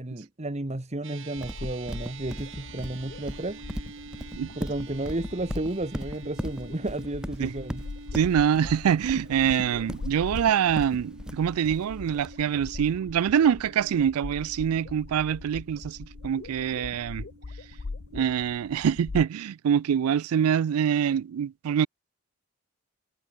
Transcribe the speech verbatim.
el, la animación es demasiado buena. De hecho estoy esperando mucho la tres. Porque aunque no he visto la segunda, se me dio un resumen. Así es, sí. Sí, no. eh, yo la... ¿Cómo te digo? La fui a ver al cine. Realmente nunca, casi nunca voy al cine como para ver películas, así que como que... Eh, como que igual se me hace... Eh, por mi